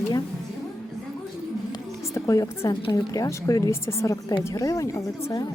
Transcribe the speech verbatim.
Є з такою акцентною пряжкою двісті сорок п'ять гривень, але це